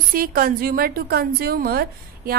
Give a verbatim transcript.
see consumer to consumer,